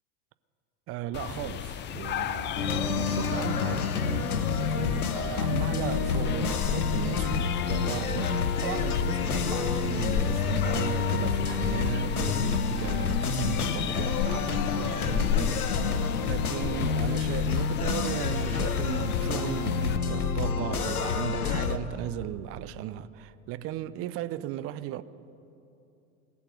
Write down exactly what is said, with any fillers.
آه لا خالص. بشوفها أهم حاجة فوق فوق الناس وموضوع طبعا الفيسبوك بيعمل استمرارية كده في الحياة وبيديك نفس التطبيقات لكن أنا شايف إن في الآخر يعني في الآخر شغل طاقة أو عندك حاجة أنت نازل علشانها، لكن إيه فايدة إن الواحد يبقى